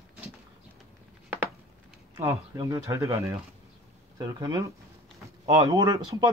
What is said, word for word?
아, 연결 잘 들어가네요. 자, 이렇게 하면 아, 요거를 손바닥